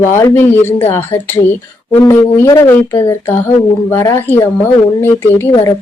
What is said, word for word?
வாழ்வில் இருந்து அகற்றி உன்னை உயர வைப்பதற்காக உன் வராகி அம்மா உன்னை தேடி வர